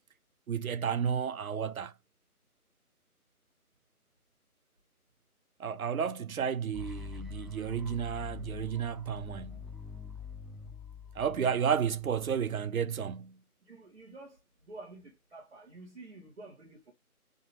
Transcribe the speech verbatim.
with ethanol and water. I I would love to try the the the original the original palm wine. I hope you have you have a spot where we can get some. You you just go and meet the tapper. You see him, you go and bring it for